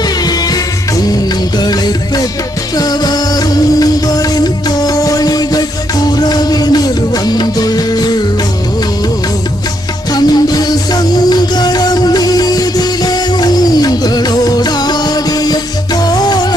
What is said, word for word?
உங்களை பெற்றவர் உங்களின் தோழிகள் உறவினர் வந்துள்ளோம். அன்று சங்கடம் மீதிலே உங்களோடாடிய